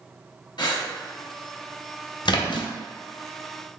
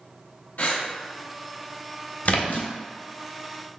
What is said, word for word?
(no speech)